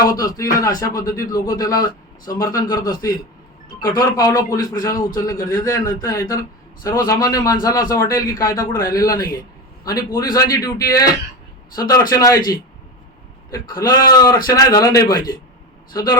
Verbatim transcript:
होत असतील आणि अशा पद्धतीत लोक त्याला समर्थन करत असतील तर कठोर पावलं पोलीस प्रशासन उचलणं गरजेचं आहे. नंतर नाहीतर सर्वसामान्य माणसाला असं वाटेल की कायदा कुठे राहिलेला नाही आहे आणि पोलिसांची ड्युटी आहे सदर रक्षणाची. ते खलं रक्षण झालं नाही पाहिजे. सदर